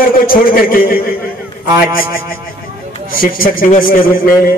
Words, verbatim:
को छोड़ करके आज शिक्षक दिवस के रूप में